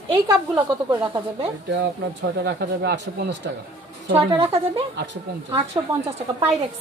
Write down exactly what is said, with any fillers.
এই কাপগুলো কত করে রাখা যাবে? এটা আপনার ছয়টা রাখা যাবে আটশো পঞ্চাশ টাকা। ছয়টা রাখা যাবে আটশো পঞ্চাশ টাকা। পাইরেক্স